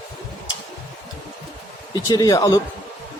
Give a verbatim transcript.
İçeriye alıp